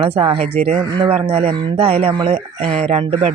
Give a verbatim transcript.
സാഹചര്യം എന്ന് പറഞ്ഞാൽ എന്തായാലും നമ്മൾ രണ്ട് ബെഡ്